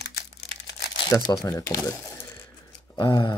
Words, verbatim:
Das war's mal ja komplett. Ah.